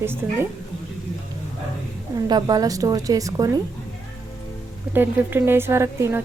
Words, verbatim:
ఇస్తుంది. డబ్బాలో స్టోర్ చేసుకొని టెన్ ఫిఫ్టీన్ డేస్ వరకు తినొచ్చు.